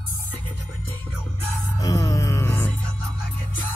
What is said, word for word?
Hmm.